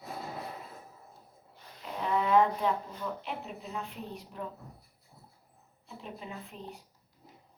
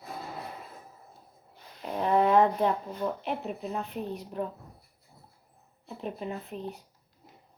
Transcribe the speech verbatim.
Ε, από εδώ έπρεπε να φύγεις, μπρο. Έπρεπε να φύγεις.